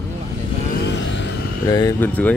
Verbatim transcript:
Đây bên dưới